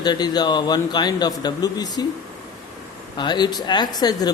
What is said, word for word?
that is uh, one kind of W B C. Uh, it acts as